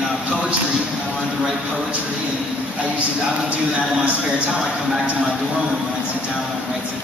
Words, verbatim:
Uh, poetry. I wanted to write poetry, and I usually I would do that in my spare time. I come back to my dorm room and I sit down and I write some